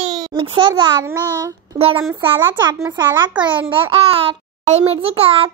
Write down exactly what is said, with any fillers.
mixer jar में गरम मसाला, chaat masala, coriander add, हरी मिर्ची कबाब